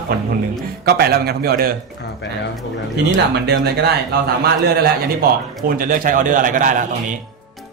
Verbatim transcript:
คนคนหนึ่งก็แปดแล้วเหมือนกันผมมีออเดอร์แปดแล้วทีนี้แหละเหมือนเดิมเลยก็ได้เราสามารถเลือกได้แล้วอย่างที่บอกคุณจะเลือกใช้ออเดอร์อะไรก็ได้แล้วตรงนี้